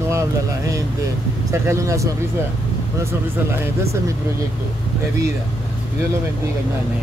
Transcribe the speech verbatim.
No habla a la gente, sacarle una sonrisa, una sonrisa a la gente. Ese es mi proyecto de vida. Dios lo bendiga, hermano.